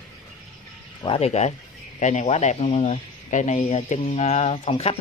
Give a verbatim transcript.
Quả thì kệ, cây này quá đẹp luôn mọi người. Cây này chân phòng khách